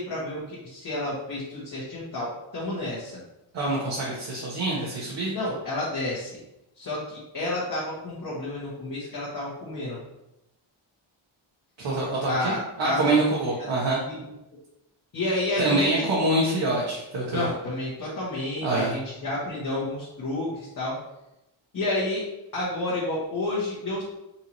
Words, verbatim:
pra ver o que se ela fez tudo certinho e tal. Estamos nessa. Ela não consegue descer sozinha, descer e subir? Não, ela desce. Só que ela estava com um problema no começo que ela estava comendo. Que ela estava ah, ah, comendo cocô. Aham. E aí, também gente... é comum em filhote. Não, também totalmente. Ah, a gente já aprendeu alguns truques e tal. E aí, agora, igual hoje, deu